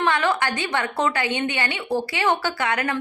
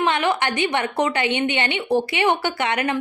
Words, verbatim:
సినిమాలో అది వర్కౌట్ అయ్యింది అని ఒకే ఒక కారణం